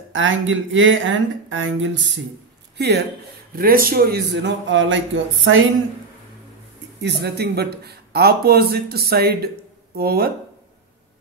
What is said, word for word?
angle A and angle C. Here ratio is, you know, uh, like uh, sine is nothing but opposite side over